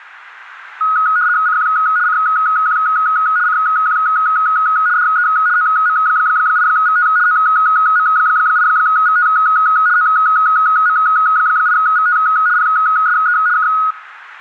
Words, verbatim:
(no speech)